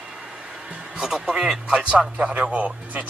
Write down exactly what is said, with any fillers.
부두급이 닳지 않게 하려고 뒤